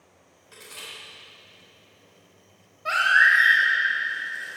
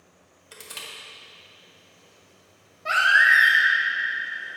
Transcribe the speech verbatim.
(no speech)